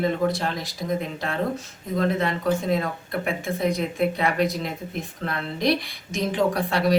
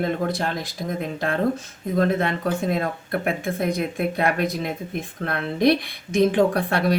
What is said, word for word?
పిల్లలు కూడా చాలా ఇష్టంగా తింటారు. ఇదిగోండి దానికోసం నేను ఒక పెద్ద సైజు అయితే క్యాబేజీని అయితే తీసుకున్నానండి. దీంట్లో ఒక సగం